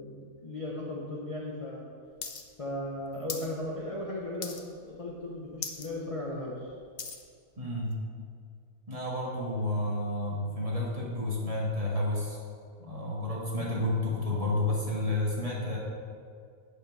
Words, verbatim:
ليه علاقه بالطب يعني. ف فاول حاجه طبعا اول حاجه بيعملها طالب طب بيخش الكليه بيتفرج على هاوس. أنا برضو آه، في مجال طبي وسمعت هاوس، آه، وجربت سمعت جود دكتور برضو، بس اللي سمعت